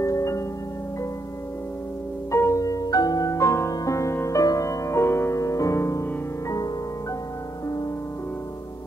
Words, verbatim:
(no speech)